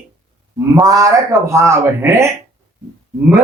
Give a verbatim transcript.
मारक भाव है।